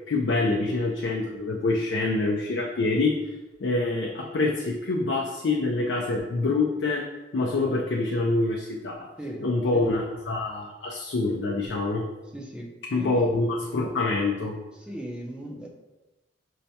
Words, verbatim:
più belle vicino al centro dove puoi scendere, uscire a piedi, eh, a prezzi più bassi delle case brutte ma solo perché vicino all'università. È Sì, un po' una cosa assurda, diciamo, sì, sì. un po' uno sfruttamento. Sì, mm,